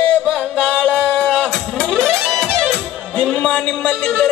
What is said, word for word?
ಬಂಗಾಳ ನಿಮ್ಮ ನಿಮ್ಮಲ್ಲಿದ್ದರೆ